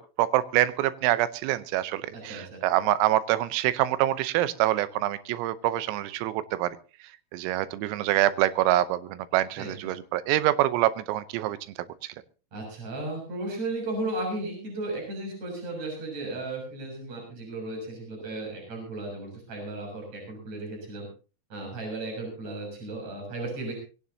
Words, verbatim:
Proper plan করে আপনি আগাচ্ছিলেন যে আসলে আচ্ছা, আচ্ছা। আ আমা আমার তো এখন শেখা মোটামুটি শেষ। তাহলে এখন আমি কিভাবে প্রফেশনালি শুরু করতে পারি? যে হয়তো বিভিন্ন জায়গায় এপ্লাই করা বা বিভিন্ন ক্লায়েন্টের সাথে হ্যাঁ। যোগাযোগ করা। এই ব্যাপারগুলো আপনি তখন কিভাবে চিন্তা করছিলেন? আচ্ছা, প্রফেশনালি কখনো আঁকিনি। কিন্তু একটা জিনিস করেছিলাম যে আসলে যে আ ফ্রিল্যান্সিং মার্কেট যেগুলো রয়েছে সেগুলোতে অ্যাকাউন্ট খোলা যেমন হচ্ছে Fiverr, Upwork অ্যাকাউন্ট খুলে রেখেছিলাম। আ Fiverr এ অ্যাকাউন্ট খোলা ছিল। আ Fiverr থেকে বে